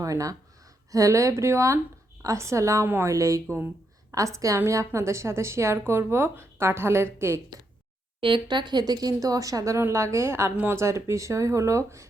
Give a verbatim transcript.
হয় না। Hello everyone, আসসালামু আলাইকুম। আজকে আমি আপনাদের সাথে শেয়ার করব কাঁঠালের কেক। কেকটা খেতে কিন্তু অসাধারণ লাগে, আর মজার বিষয় হলো